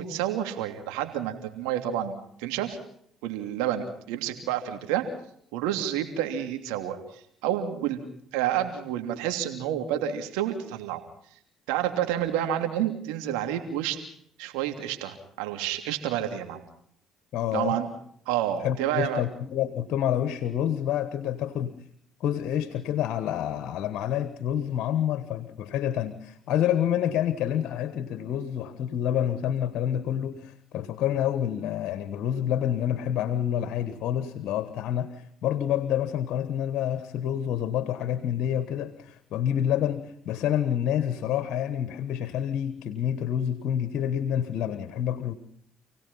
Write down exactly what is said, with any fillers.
وتسوى شويه لحد ما الميه طبعا تنشف واللبن يمسك بقى في البتاع والرز يبدا ايه يتسوى. اول اول ما تحس ان هو بدا يستوي تطلعه. تعرف بقى تعمل بقى يا معلم ايه؟ تنزل عليه بوش شويه قشطه على الوش، قشطه بلدي يا معلم. لو اه ما اه بحب دي بقى يا القشطة معلم. كده، تحطهم على وش الرز بقى، تبدأ تاخد جزء قشطة كده على على معلقة رز معمر، فبيبقى في حتة تانية. عايز اقول لك بما انك يعني اتكلمت على حتة الرز وحطيت له لبن وسمنة والكلام ده كله، انت بتفكرني قوي بال يعني بالرز بلبن اللي انا بحب اعمله، اللي هو العادي خالص اللي هو بتاعنا. برضو ببدأ مثلا قناة ان انا بقى اغسل رز واظبطه وحاجات من دي وكده، واجيب اللبن. بس انا من الناس الصراحة يعني ما بحبش اخلي كمية الرز تكون كتيرة جدا في اللبن، يعني بحب اكله